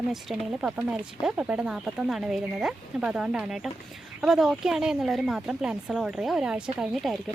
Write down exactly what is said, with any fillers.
വെച്ചിട്ടുണ്ടെങ്കിൽ പപ്പ മരിച്ചിട്ട് പപ്പയുടെ നാൽപ്പത്തൊന്നാണ് വരുന്നത്. അപ്പോൾ അതുകൊണ്ടാണ് കേട്ടോ. അപ്പോൾ അത് ഓക്കെ ആണ് എന്നുള്ളവർ മാത്രം പ്ലാൻസുകൾ ഓർഡർ ചെയ്യുക. ഒരാഴ്ച കഴിഞ്ഞിട്ടായിരിക്കും